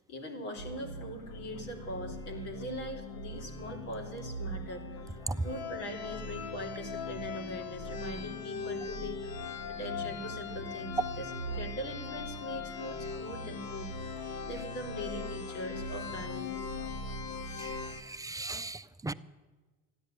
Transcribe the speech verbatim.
Even washing a fruit creates a pause. In busy life, these small pauses matter. Fruit varieties bring quiet discipline and awareness, reminding people to pay attention to simple things. This gentle influence makes fruits more than food. They become daily teachers of balance.